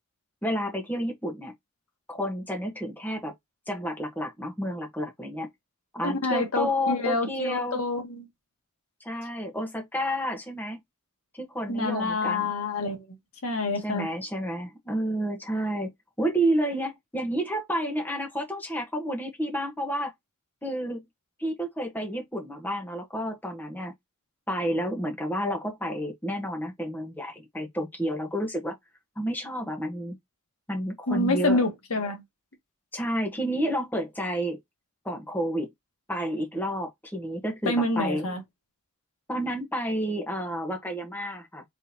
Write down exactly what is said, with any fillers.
เวลาไปเที่ยวญี่ปุ่นเนี่ย คนจะนึกถึงแค่แบบจังหวัดหลัก ๆ เนาะ เมืองหลัก ๆ ไรเงี้ย อ่า ใช่ โตKyoto เกียว Tokyo Kyoto ใช่ Osaka ใช่ไหม? ที่คนนิยมNara กัน อะไรงี้ ใช่ใช่ค่ไหะ ม ๆ เออ ใช่ โอ้โฮ ดีเลยเงี้ย อย่างงี้ถ้าไปในอนาคตต้องแชร์ข้อมูลให้พี่บ้าง เพราะว่าคือพี่ก็เคยไปญี่ปุ่นมาบ้างเนาะ แล้วก็ตอนนั้นเนี่ยไปแล้วเหมือนกับว่า เราก็ไป แน่นอนนะไปเมืองใหญ่ ไปโตเกียว เราก็รู้สึกว่า เราไม่ชอบอะ มัน มันคมันไม่นเยอะ สนุกใช่ไหม? ใช่ ทีนี้ลองเปิดใจก่อนโควิดไปอีกรอบ ทีนี้ก็คืไปอแบเมืองบไไหป นคะ? ตอนนั้นไป เอ่อ Wakayama ค่ะ